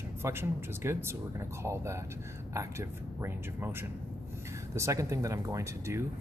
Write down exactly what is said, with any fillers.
flexion, which is good, so we're going to call that active range of motion. The second thing that I'm going to do